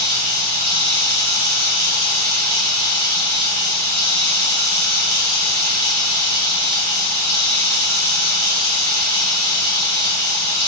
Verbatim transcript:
(no speech)